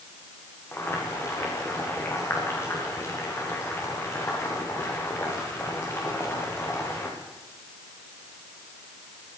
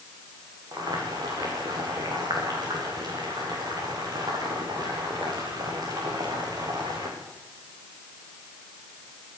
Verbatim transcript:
(no speech)